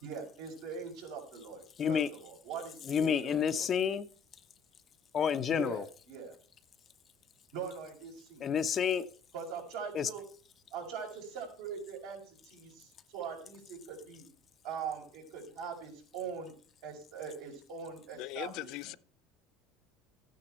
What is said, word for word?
Yeah, is the angel of the Lord. You mean, what is you mean in this scene or in general? Yeah. yeah. No, no, in this scene. In this scene? Because I've tried to I've tried to separate the entities so at least it could be um it could have its own as uh, its own the entities.